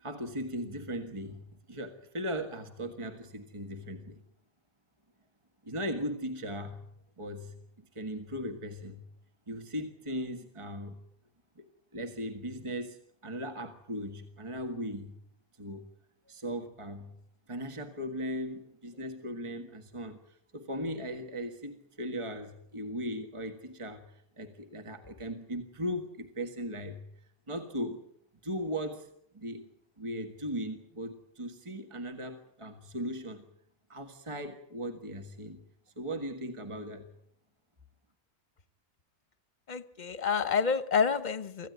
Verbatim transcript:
how to see things differently. If you're- Failure has taught me how to see things differently. It's not a good teacher, but it can improve a person. You see things, um, let's say business, another approach, another way to solve um, financial problem, business problem, and so on. So for me, I, I see failure as a way or a teacher like, that I, I can improve a person's life, not to do what they were doing, but to see another um, solution outside what they are seeing. So what do you think about that? Okay, uh, I don't, I don't have anything to,